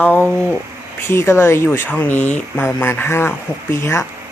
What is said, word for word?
แล้วพี่ก็เลยอยู่ช่องนี้มาประมาณห้าหกปีละ